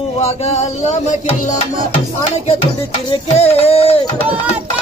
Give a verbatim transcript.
அன்னம கில்லாம அணைக்க துடிச்சிருக்கு.